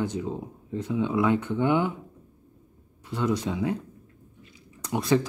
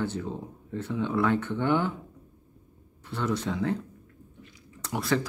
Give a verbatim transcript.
가지로 여기서는 like가 부사로 쓰였네. 억색